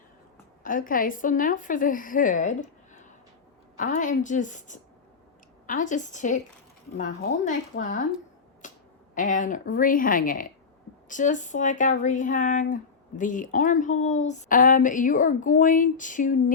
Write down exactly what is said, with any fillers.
Okay, so now for the hood, I am just, I just took my whole neckline and rehang it, just like I rehang the armholes. Um, you are going to need